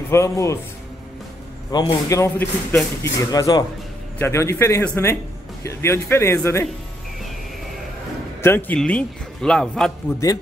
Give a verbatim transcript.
Vamos... Vamos... Eu não vou fazer quick dunk aqui dentro, mas ó... Já deu uma diferença, né? Já deu uma diferença, né? Tanque limpo, lavado por dentro.